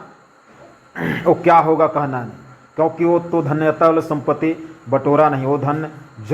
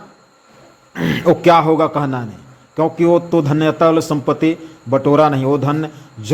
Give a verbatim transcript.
वो क्या होगा कहना नहीं, क्योंकि वो तो धन्यता वाली संपत्ति बटोरा नहीं, वो धन